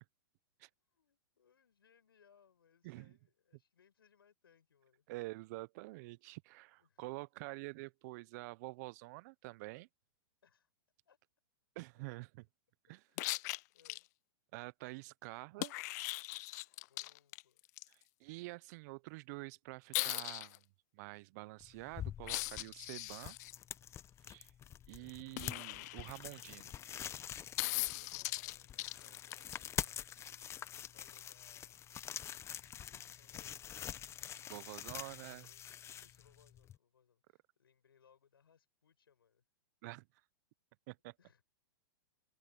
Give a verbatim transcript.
Ô, genial, mas isso aí acho que nem precisa de mais tanque, mano. É, exatamente. Colocaria depois a vovozona também. É. A Thaís Carla. Bom, pô. E assim, outros dois pra ficar mais balanceado, colocaria o Seban e o Ramondino. Vovozona. Isso, vovózona, vovózona. Lembrei logo da Rasputia, mano.